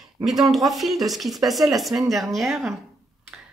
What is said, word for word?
Mais dans le droit fil de ce qui se passait la semaine dernière,